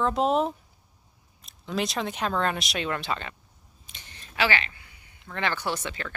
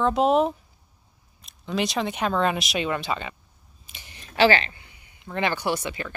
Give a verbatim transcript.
Let me turn the camera around and show you what I'm talking about. Okay, we're gonna have a close-up here, guys.